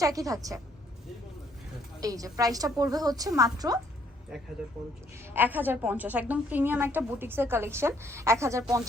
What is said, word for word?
একই থাকছে। এই যে প্রাইসটা পড়বে হচ্ছে মাত্র এক হাজার পঞ্চাশ, একদম প্রিমিয়াম একটা বুটিক্সের কালেকশন, এক হাজার পঞ্চাশ